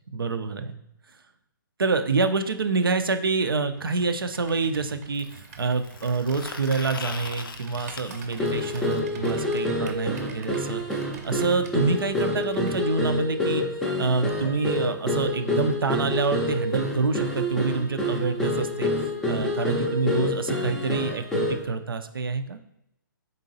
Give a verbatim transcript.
बरोबर आहे. तर या गोष्टीतून निघायसाठी अ, काही अशा सवयी जसं की अ, अ, रोज फिरायला जाणे किंवा असं मेडिटेशन किंवा असं काही प्राणायाम वगैरे असं, असं तुम्ही काही करता का तुमच्या जीवनामध्ये की अ, तुम्ही अ, असं एकदम ताण आल्यावर ते हँडल करू शकता तेवढी तुमच्यात अवेअरनेस असते अ, कारण की तुम्ही रोज असं काहीतरी ॲक्टिव्हिटी करता असं काही आहे का?